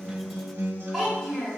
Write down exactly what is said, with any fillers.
Enter.